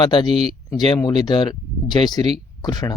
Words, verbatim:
Mataji, Jay Muralidhar, Jay Shri Krishna.